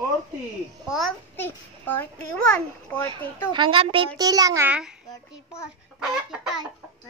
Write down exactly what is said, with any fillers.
forty. forty. forty-one. forty-two. Hanggang fifty lang ah. forty-four. forty-five.